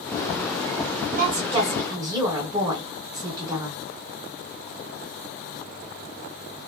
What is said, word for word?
That's just because you are a boy, sniffed Adela.